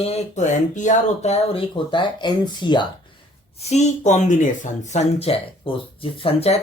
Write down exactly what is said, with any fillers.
एक तो एमपीआर होता है और एक होता है एनसीआर। सी कॉम्बिनेशन संचय को, जिस संचय